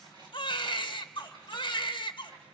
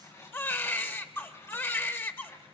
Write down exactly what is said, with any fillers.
(no speech)